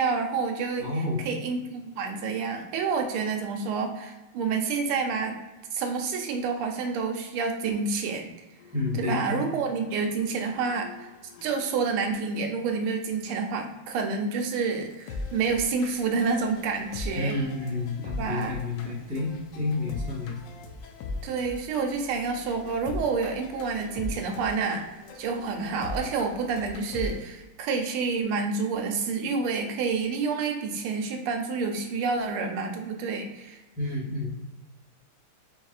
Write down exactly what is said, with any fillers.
然后我就可以哦，应付完这样。因为我觉得怎么说，我们现在嘛，什么事情都好像都需要金钱，嗯，对吧？如对对，果你没有金钱的话，就说的难听一点，如果你没有金钱的话，可能就是没有幸福的那种感觉，嗯，对吧？对对对对对对，没有错没有错。对，所以我就想要说，哦，如果我有一不完的金钱的话，那就很好。而且我不单单就是可以去满足我的私欲，我也可以利用那一笔钱去帮助有需要的人嘛，对不对？嗯嗯。